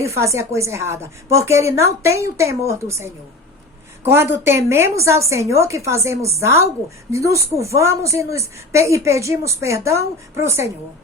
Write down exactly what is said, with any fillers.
ele fazer a coisa errada, porque ele não tem o temor do Senhor. Quando tememos ao Senhor, que fazemos algo, nos curvamos e, nos, e pedimos perdão para o Senhor.